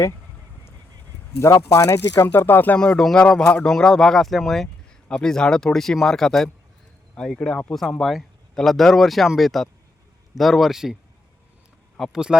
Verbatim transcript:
जरा पाण्याची कमतरता असल्यामुळे डोंगराळ भाग डोंगराळ भाग असल्यामुळे आपली झाडं थोडीशी मार खात आहेत. इकडे हापूस आंबा आहे, त्याला दरवर्षी आंबे येतात. दरवर्षी हापूसला